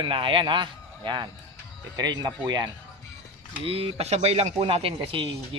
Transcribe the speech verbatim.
Na yan ha, yan, titrain na po yan. Ipasabay lang po natin kasi